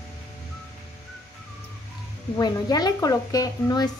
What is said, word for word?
Bueno, ya le coloqué nuestro